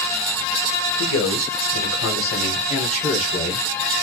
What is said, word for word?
He goes, in a condescending, amateurish way,